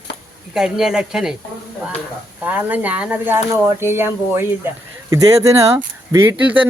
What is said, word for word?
കഴിഞ്ഞ ഇലക്ഷനെ കാരണം ഞാനത് കാരണം വോട്ട് ചെയ്യാൻ പോയില്ല. ഇദ്ദേഹത്തിന് വീട്ടിൽ തന്നെ